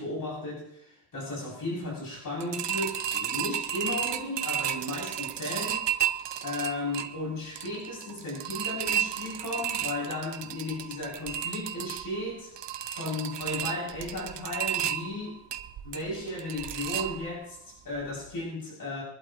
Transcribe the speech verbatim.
beobachtet, dass das auf jeden Fall zu Spannungen führt. Nicht immer unbedingt, aber in den meisten Fällen. Ähm, und spätestens, wenn Kinder mit ins Spiel kommen, weil dann nämlich dieser Konflikt entsteht von, von den beiden Elternteilen, wie welche Religion jetzt äh, das Kind äh,